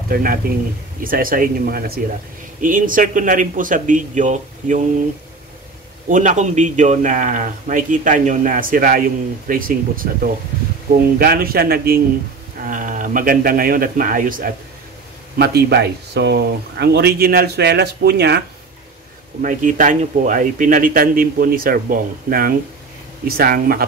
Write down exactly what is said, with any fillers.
After nating isa-isahin yung mga nasira. I-insert ko na rin po sa video yung una kong video na makikita nyo na sira yung racing boots na to. Kung gaano siya naging uh, maganda ngayon at maayos at matibay. So, ang original swelas po niya, kung makikita nyo po, ay pinalitan din po ni Sir Bong ng isang makapal